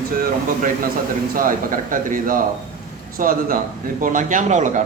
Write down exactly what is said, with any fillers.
ரொம்ப பிரைட்னஸாக தெரிஞ்சா இப்போ கரெக்டாக தெரியுதா? ஸோ அதுதான் இப்போ நான் கேமராவில் காட்டுறேன்.